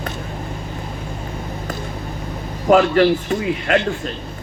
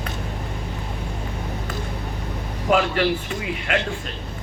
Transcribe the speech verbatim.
पर जंसुई हेड से